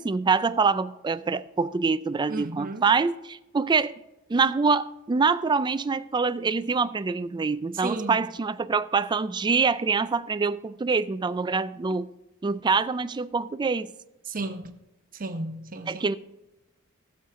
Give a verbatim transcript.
assim, em casa falava é, português do Brasil uhum. com os pais, porque na rua, naturalmente, na escola, eles iam aprender o inglês. Então, Sim. os pais tinham essa preocupação de a criança aprender o português. Então, no, no, em casa, mantinha o português. Sim, sim, sim. É sim. que